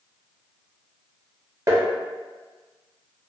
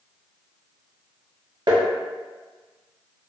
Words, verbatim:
(no speech)